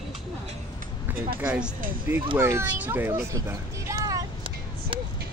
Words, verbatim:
Okay, guys, big waves today. Look at that.